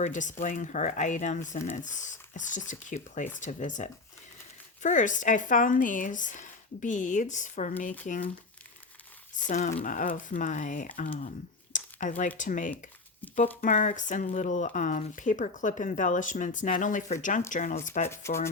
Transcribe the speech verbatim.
or displaying her items, and it's it's just a cute place to visit. First, I found these beads for making some of my, um, I like to make bookmarks and little um, paper clip embellishments, not only for junk journals, but for